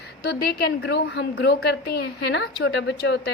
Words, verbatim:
तो they can grow, हम grow करते हैं, है ना, छोटा बच्चा होता है